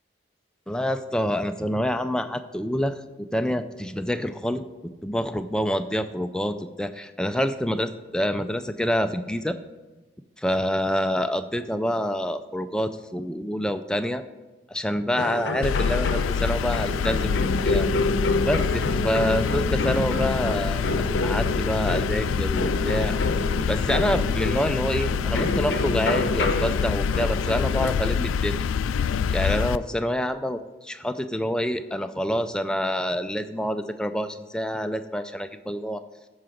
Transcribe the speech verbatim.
والله يا اسطى، انا ثانويه عامه قعدت اولى وتانية كنتش بذاكر خالص، كنت بخرج بقى ومقضيها خروجات وبتاع. انا دخلت مدرسه مدرسه كده في الجيزه، فقضيتها بقى خروجات في اولى وتانية، عشان بقى عارف ان انا ثالثه ثانوي بقى هلتزم وبتاع. بس فثالثه ثانوي بقى قعدت بقى اذاكر وبتاع. بس انا من النوع اللي هو ايه، انا ممكن اخرج عادي واتفسح وبتاع، بس انا بعرف الم الدنيا. يعني انا في ثانويه عامه ما كنتش حاطط اللي هو ايه، انا خلاص انا لازم اقعد اذاكر اربعة وعشرين ساعه لازم عشان اجيب مجموع.